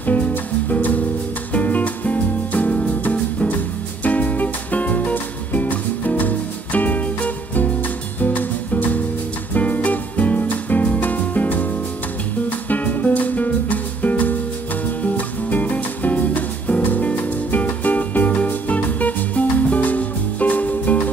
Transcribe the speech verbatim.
(no speech)